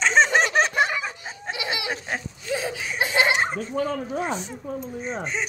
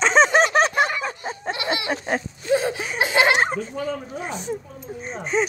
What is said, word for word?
There's one on the ground. There's one on the ground.